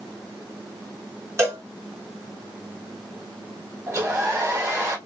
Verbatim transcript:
(no speech)